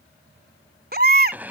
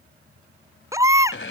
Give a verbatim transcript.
(no speech)